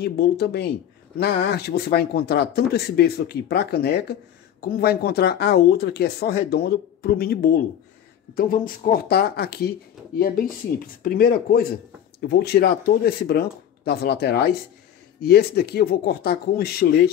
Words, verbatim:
e bolo também. Na arte você vai encontrar tanto esse berço aqui para caneca, como vai encontrar a outra que é só redondo para o mini bolo. Então vamos cortar aqui e é bem simples. Primeira coisa, eu vou tirar todo esse branco das laterais e esse daqui eu vou cortar com um estilete